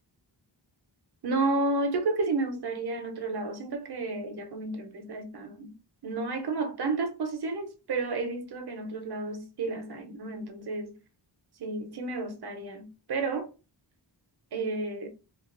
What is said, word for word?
No, yo creo que sí me gustaría en otro lado. Siento que ya con mi otra empresa están, no hay como tantas posiciones, pero he visto que en otros lados sí las hay, ¿no? Entonces, sí, sí me gustaría. Pero, eh,